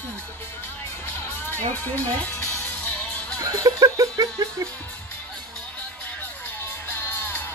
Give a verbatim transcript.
Ó o filme, é?